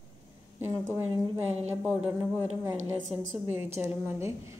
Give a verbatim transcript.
നിങ്ങൾക്ക് വേണമെങ്കിൽ വാനില പൗഡറിന് പകരം വാനില എസൻസ് ഉപയോഗിച്ചാലും മതി.